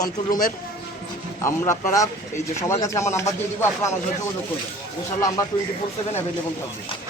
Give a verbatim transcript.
Control রুমের আমরা আপনারা এই যে সবার কাছে আমার নাম্বার দিয়ে দিব, আপনারা আমার সাথে যোগাযোগ করবেন। ইনশাআল্লাহ আমরা টোয়েন্টি ফোর সেভেন অ্যাভেলেবল থাকবে।